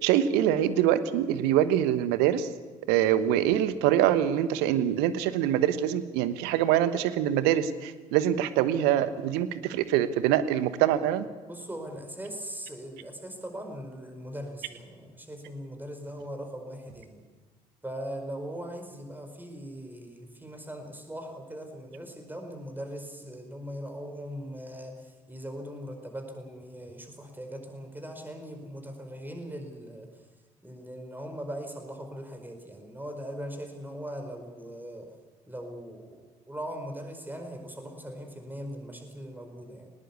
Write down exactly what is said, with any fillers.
شايف إيه العيب دلوقتي اللي بيواجه المدارس، آآ وإيه الطريقة اللي أنت شا اللي أنت شايف إن المدارس لازم يعني في حاجة معيّنة أنت شايف إن المدارس لازم تحتويها ودي ممكن تفرق في في بناء المجتمع فعلًا؟ بُص، هو الأساس الأساس طبعًا المُدرِّس، يعني أنا شايف إن المُدرِّس ده هو رقم واحد يعني. فلو هو عايز يبقى في في مثلًا إصلاح أو كده في المدارس، يبدأوا من المُدرِّس، اللي هم يراعوهم، آه، يزوّدوا مرتباتهم، ي يشوفوا احتياجاتهم كده عشان يبقوا متفرغين لل لل إن هم بقى يصلّحوا كل الحاجات يعني. إن هو ده أنا شايف إن هو لو لو راعوا المُدرِّس يعني هيبقوا صلّحوا سبعين في المية من المشاكل الموجودة يعني.